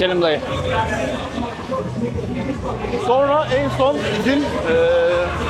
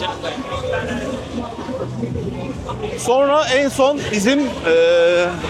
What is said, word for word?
Dayı. Sonra en son bizim ee,